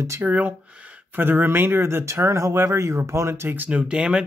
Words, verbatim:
material. For the remainder of the turn, however, your opponent takes no damage.